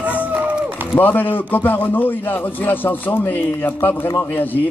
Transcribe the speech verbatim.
Bon, ben le copain Renaud, il a reçu la chanson, mais il n'a pas vraiment réagi.